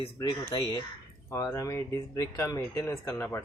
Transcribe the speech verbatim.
Disc brake होता ही है और हमें डिस्क ब्रेक का मेंटेनेंस करना पड़ता है।